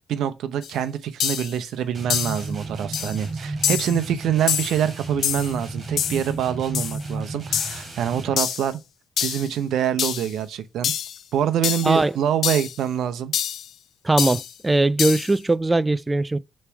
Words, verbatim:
bir noktada kendi fikrini birleştirebilmen lazım o tarafta. Hani hepsinin fikrinden bir şeyler kapabilmen lazım. Tek bir yere bağlı olmamak lazım. Yani o taraflar bizim için değerli oluyor gerçekten. Bu arada benim bir Ay. lavaboya gitmem lazım. Tamam. Ee, görüşürüz. Çok güzel geçti benim için.